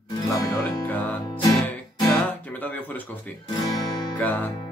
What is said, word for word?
λα μινόρε, κα, τσε, κα και μετά δύο φορές κοφτή. Κα,